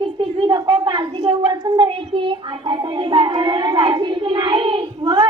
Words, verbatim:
पिशवी नको, काळजी घेऊ वसुंधरेची. आता तरी बाजाराला जाशील की नाही?